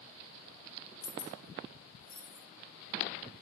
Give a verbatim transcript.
(no speech)